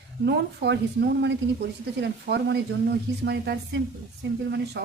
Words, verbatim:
known for his, known মানে তিনি পরিচিত ছিলেন, ফর মানে জন্য, হিজ মানে তার, সিম্পল, সিম্পল মানে